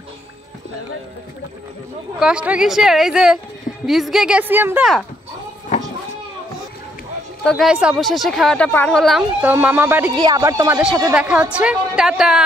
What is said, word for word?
কষ্ট কিসের, এই যে ভিজকে গেছি আমরা। তো গাইস অবশেষে খাওয়াটা পার হলাম। তো মামা বাড়ি গিয়ে আবার তোমাদের সাথে দেখা হচ্ছে। টাটা।